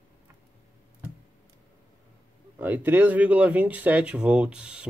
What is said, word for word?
Aí três vírgula vinte e sete volts.